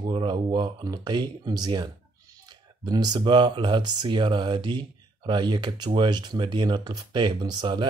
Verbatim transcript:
راه هو نقي مزيان. بالنسبه لهاد السياره هادي راه هي كتواجد في مدينه الفقيه بن صالح.